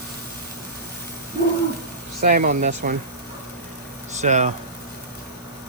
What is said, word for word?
Same on this one. So